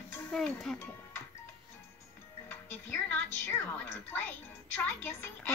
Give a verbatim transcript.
Then tap it. If you're not sure Color. what to play, try guessing